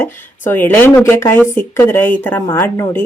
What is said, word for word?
so ಎಳೆ ನುಗ್ಗೆಕಾಯಿ ಸಿಕ್ಕಿದ್ರೆ ಈ ತರ ಮಾಡಿ ನೋಡಿ,